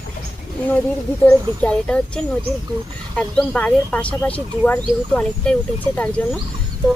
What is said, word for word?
নদীর ভিতরের দিকে, আর এটা হচ্ছে নদীর একদম বাঁধের পাশাপাশি জোয়ার যেহেতু অনেকটাই উঠেছে তার জন্য। তো